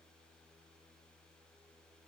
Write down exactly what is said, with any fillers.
(no speech)